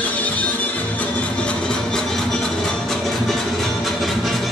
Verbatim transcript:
(no speech)